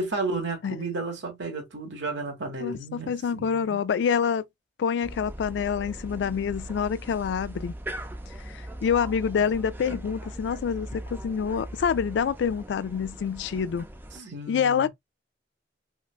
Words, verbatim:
falou, né? A É. comida ela só pega tudo, joga na Ela panelinha, só faz uma assim. gororoba. E ela põe aquela panela lá em cima da mesa, assim, na hora que ela abre. E o amigo dela ainda pergunta assim, nossa, mas você cozinhou? Sabe, ele dá uma perguntada nesse sentido. E Sim. ela